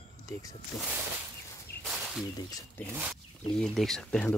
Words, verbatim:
देख सकते हैं, ये देख सकते हैं, ये देख सकते हैं